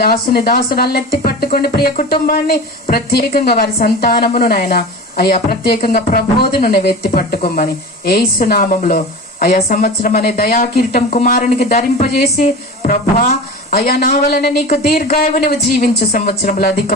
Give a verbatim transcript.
దాసుని దాసురాలను ఎత్తి పట్టుకోండి. ప్రియ కుటుంబాన్ని ప్రత్యేకంగా వారి సంతానమును నాయన అయ్యా ప్రత్యేకంగా ప్రబోధను నువ్వు ఎత్తి పట్టుకోమని యేసు నామములో అయ్యా సంవత్సరం అనే దయాకిరీటం కుమారునికి ధరింపజేసి ప్రభా అయ్యా నా వలన నీకు దీర్ఘాయువు నువ్వు జీవించు సంవత్సరంలో అధిక